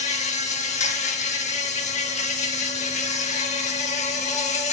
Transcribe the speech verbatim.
(no speech)